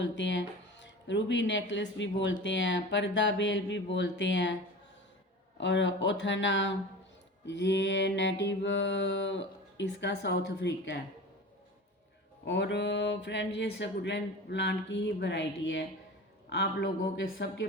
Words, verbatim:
बोलते हैं, Ruby necklace भी बोलते हैं, पर्दा बेल भी बोलते हैं, और ओथना ये नेटिव इसका साउथ अफ्रीका है। और फ्रेंड्स ये सकुलेंट प्लांट की ही वैरायटी है। आप लोगों के सबके